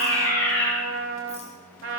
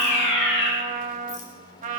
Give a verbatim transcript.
(no speech)